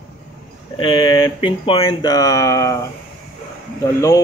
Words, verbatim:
and pinpoint the the low